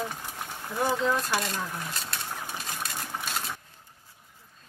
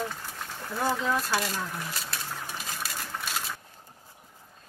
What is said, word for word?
रोगेও ছাড়ে না।